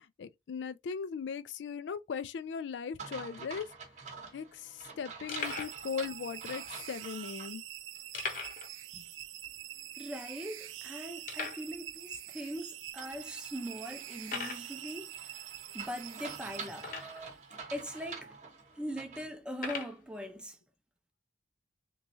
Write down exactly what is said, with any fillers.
Like nothing makes you, you know, question your life choices like stepping into cold water at seven a m. Right? And I feel like these things are small individually, but they pile up. It's like little uh, points.